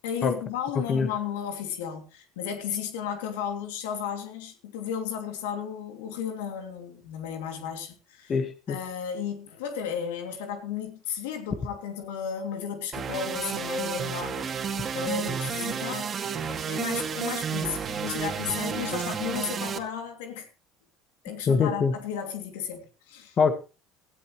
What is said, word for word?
É, o Ok, cavalo não não é um conheço. nome oficial, mas é que existem lá cavalos selvagens e tu vê-los atravessar o, o rio na, no- na maré mais baixa. Fixe, fixe. Ah, e pronto, é, é um espetáculo bonito de se ver. Do outro lado tens uma, uma vila pescatória assim, com uma enorme, também é visível. E é mais, é mais por isso. É uma cidade que sem, mas lá está, como eu não sou tão parada, tenho que, tenho que juntar a atividade física sempre. Ok.